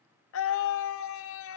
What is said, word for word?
(no speech)